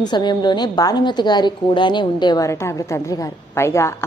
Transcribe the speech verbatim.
సమయంలోనే భానుమతి గారి కూడానే ఉండేవారట ఆవిడ తండ్రి గారు. పైగా